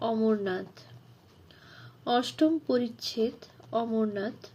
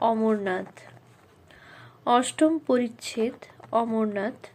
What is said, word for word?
অমরনাথ। অষ্টম পরিচ্ছেদ অমরনাথ।